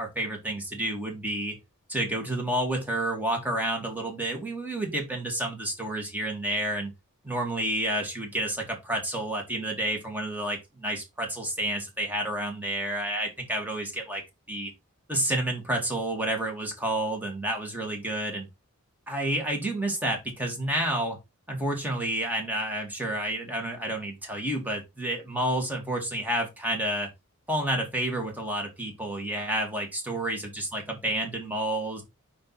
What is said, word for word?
our favorite things to do would be to go to the mall with her, walk around a little bit. We we would dip into some of the stores here and there, and normally uh, she would get us like a pretzel at the end of the day from one of the like nice pretzel stands that they had around there. I, I think I would always get like the the cinnamon pretzel, whatever it was called, and that was really good. And I I do miss that because now, unfortunately, and uh, I'm sure I I don't, I don't need to tell you, but the malls unfortunately have kind of fallen out of favor with a lot of people. You have like stories of just like abandoned malls,